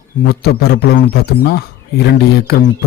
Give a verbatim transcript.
மொத்த பரப்பளவுன்னு பார்த்தோம்னா இரண்டு ஏக்கர் முப்பது